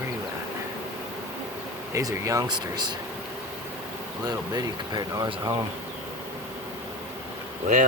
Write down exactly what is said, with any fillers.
Where are you at? These are youngsters. Little bitty compared to ours at home. Well,